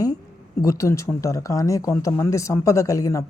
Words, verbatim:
గుర్తుంచుకుంటారు. కానీ కొంతమంది సంపద కలిగినప్పుడు